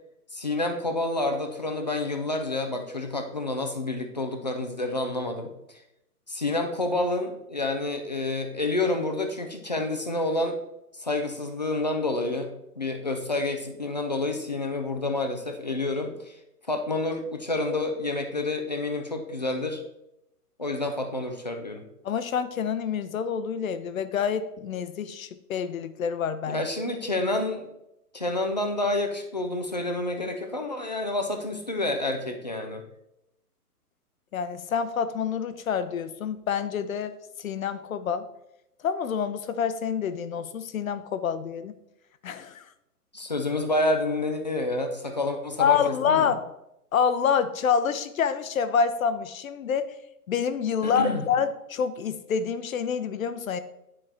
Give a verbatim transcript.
Sinem Kobal'la Arda Turan'ı ben yıllarca, bak çocuk aklımla nasıl birlikte olduklarını zerre anlamadım. Sinem Kobal'ın yani e, eliyorum burada çünkü kendisine olan saygısızlığından dolayı, bir özsaygı eksikliğinden dolayı Sinem'i burada maalesef eliyorum. Fatma Nur Uçar'ın da yemekleri eminim çok güzeldir. O yüzden Fatma Nur Uçar diyorum. Ama şu an Kenan İmirzalıoğlu ile evli ve gayet nezih, şık bir evlilikleri var bence. Ya şimdi Kenan Kenan'dan daha yakışıklı olduğumu söylememe gerek yok ama yani vasatın üstü bir erkek yani. Yani sen Fatma Nur Uçar diyorsun. Bence de Sinem Kobal. Tamam, o zaman bu sefer senin dediğin olsun. Sinem Kobal diyelim. Sözümüz bayağı dinleniyor ya. Sakalımı sabah kestim. Allah! Allah! Çağla Şikel'miş, Şevval sanmış. Şimdi benim yıllarca çok istediğim şey neydi biliyor musun?